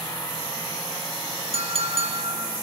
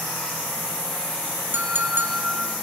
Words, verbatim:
(no speech)